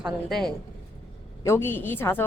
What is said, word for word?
가는데 여기 이 좌석